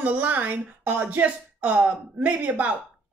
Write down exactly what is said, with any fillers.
the line, uh, just uh, maybe about